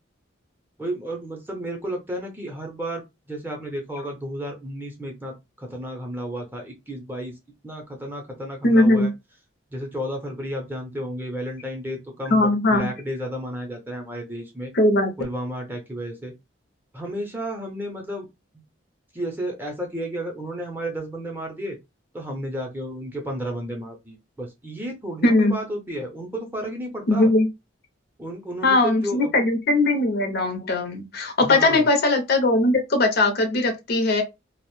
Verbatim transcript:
वही, और मतलब मेरे को लगता है ना कि हर बार, जैसे आपने देखा होगा दो हज़ार उन्नीस में इतना खतरनाक हमला हुआ था, इक्कीस बाईस इतना खतरनाक खतरनाक हमला हम्म हुआ है। हम्म, जैसे चौदह फरवरी आप जानते होंगे, वैलेंटाइन डे तो कम हाँ बट हाँ, ब्लैक डे ज्यादा मनाया जाता है हमारे देश में, सही बात है। पुलवामा अटैक की वजह से। हमेशा हमने मतलब कि ऐसे ऐसा किया है कि अगर उन्होंने हमारे दस बंदे मार दिए तो हमने जाके उनके पंद्रह बंदे मार दिए, बस ये थोड़ी ना कोई हम्म, बात होती है, उनको तो फर्क ही नहीं पड़ता। जी। उन उन्होंने हाँ, तो जो उनसे अप, सोल्यूशन भी नहीं है लॉन्ग टर्म। और पता, मेरे को हाँ, ऐसा लगता है गवर्नमेंट इसको बचा कर भी रखती है।